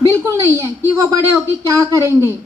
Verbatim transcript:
बिल्कुल नहीं है कि वो बड़े होके क्या करेंगे।